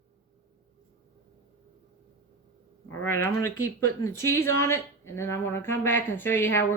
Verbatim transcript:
All right, I'm going to keep putting the cheese on it, and then I'm going to come back and show you how we're